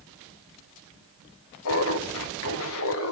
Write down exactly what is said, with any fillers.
(no speech)